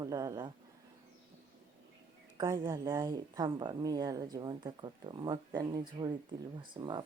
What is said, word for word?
मुलाला काय झाले आहे, थांबा मी याला जिवंत करतो. मग त्यांनी झोळीतील भस्म